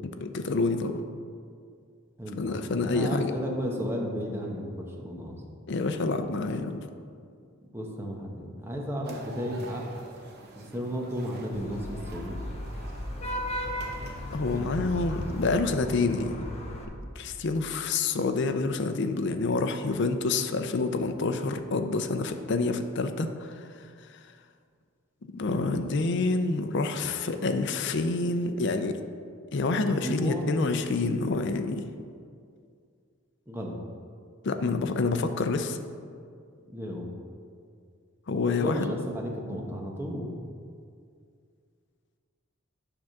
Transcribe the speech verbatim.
كتالوني طبعا. فانا فانا اي انا حاجه. هسألك بقى سؤال بعيد عن برشلونة اصلا. يا باشا العب معايا. بص يا محمد، عايز اعرف بداية عقد كريستيانو رونالدو مع نادي النصر السعودي. هو معاهم بقاله سنتين يعني. كريستيانو في السعودية بقاله سنتين دول، يعني هو راح يوفنتوس في ألفين وتمنتاشر، قضى سنة في التانية في التالتة. بعدين راح في ألفين يعني، يا واحد وعشرين يا اتنين وعشرين هو يعني. غلط. لا، ما أنا بف... أنا بفكر لسه. ليه هو؟ هو يا واحد. خلاص عليك النقطة على طول.